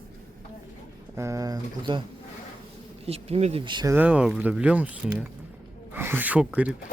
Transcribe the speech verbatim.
Ee, burada hiç bilmediğim şeyler var burada, biliyor musun ya? Çok garip.